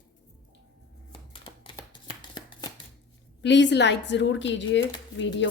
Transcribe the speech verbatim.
please like ज़रूर कीजिए video